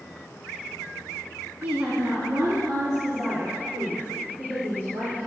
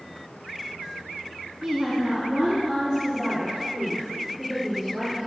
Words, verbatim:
He has not one honest desire to please, because he is right